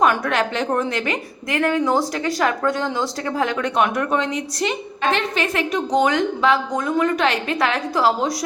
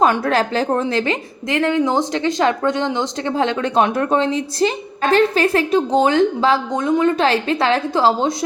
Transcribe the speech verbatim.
Control apply করে নেবে। দেন আমি নোজটাকে শার্প করার জন্য নোজটাকে ভালো করে কন্ট্রোল করে নিচ্ছি। যাদের ফেস একটু গোল বা গোলুমোলু টাইপের তারা কিন্তু অবশ্যই